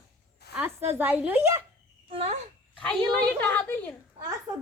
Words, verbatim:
আচ্ছা যাই লইয়া মা খাইয়ে লই এটা হাতে দিন আচ্ছা